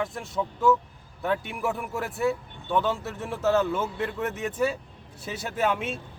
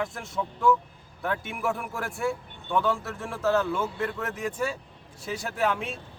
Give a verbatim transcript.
Percent শক্ত। তারা team গঠন করেছে, তদন্তের জন্য তারা লোক বের করে দিয়েছে। সেই সাথে আমি